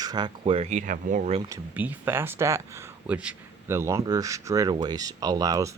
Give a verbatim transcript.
track where he'd have more room to be fast at, which the longer straightaways allows